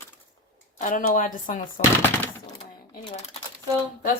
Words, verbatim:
I don't know why this song is so, so lame. Anyway, so that's